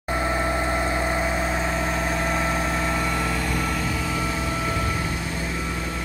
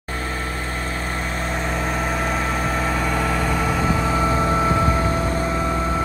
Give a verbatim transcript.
(no speech)